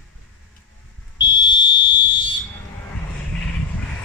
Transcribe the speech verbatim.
(no speech)